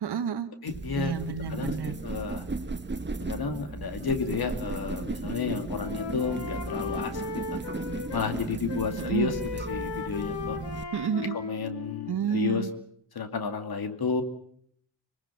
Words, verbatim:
Heeh heeh. Tapi iya Iya, gitu bener kadang bener. eee, kadang ada aja gitu ya, eee, misalnya yang orangnya tuh nggak terlalu asik gitu, malah jadi dibuat Mhm. serius gitu si videonya tuh, Mhm mhm. dikomen serius, Mmm. sedangkan orang lain tuh